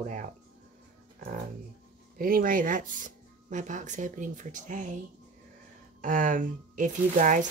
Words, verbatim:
out. Um, but anyway, that's my box opening for today. Um, if you guys